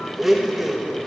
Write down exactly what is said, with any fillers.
Breakthrough